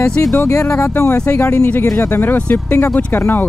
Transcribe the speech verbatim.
ऐसे ही दो गियर लगाता हूँ, वैसे ही गाड़ी नीचे गिर जाता है। मेरे को शिफ्टिंग का कुछ करना होगा।